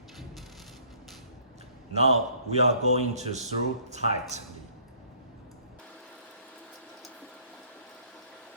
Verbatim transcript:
Now we are going to screw tightly.